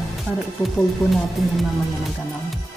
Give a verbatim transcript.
para ipupulpo natin yung mamaya ng kanal.